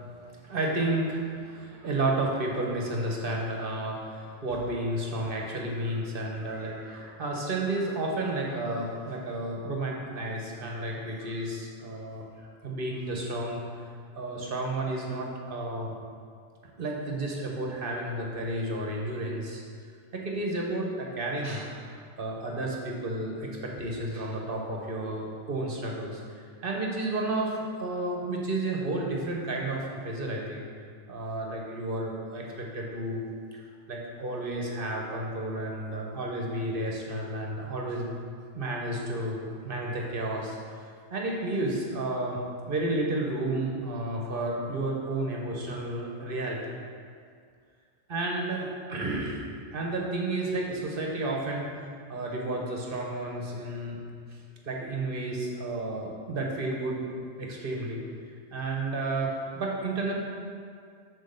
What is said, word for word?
I think a lot of people misunderstand uh, what being strong actually means, and uh, like uh, strength is often like a like a romanticized, and like which is uh, being the strong uh, strong one is not uh, like just about having the courage or endurance. Like it is about uh, carrying uh, others people expectations on the top of your own struggles, and which is one of uh, which is a whole different kind of pressure, I think. Uh, like you are expected to like always have control, and uh, always be rational, and always manage to manage the chaos, and it leaves uh, very little room uh, for your own emotional reality. And and the thing is, like society often uh, rewards the strong ones in like in ways uh, that feel good extremely, and uh, but internet